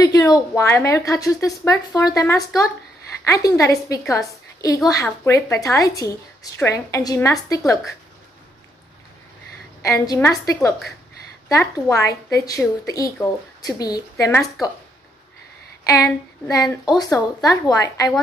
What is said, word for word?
Do you know why America chose this bird for their mascot? I think that is because eagles have great vitality, strength, and gymnastic look. And gymnastic look. That's why they choose the eagle to be their mascot. And then also that's why I want